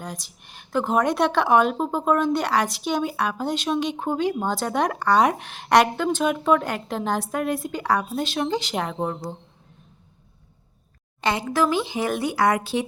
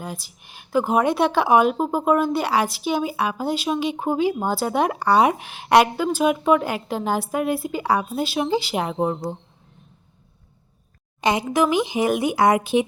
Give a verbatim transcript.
আছে। তো ঘরে থাকা অল্প উপকরণ দিয়ে আজকে আমি আপনাদের সঙ্গে খুবই মজাদার আর একদম ঝটপট একটা নাস্তার রেসিপি আপনাদের সঙ্গে শেয়ার করব। একদমই হেলদি আর খেতে